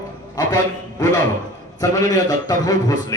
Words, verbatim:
आपण बोलावं. सन्माननीय दत्ताभाऊ भोसले.